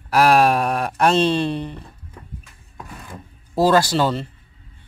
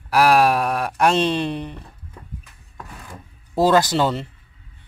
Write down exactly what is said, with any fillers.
uh, ang oras nun